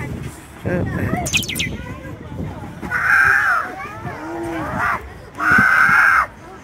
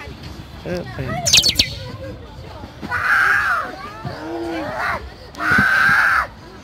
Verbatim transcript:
Okay.